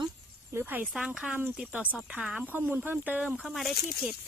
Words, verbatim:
หรือไผ่สร้างคำติดต่อสอบถามข้อมูลเพิ่มเติมเข้ามาได้ที่เพจ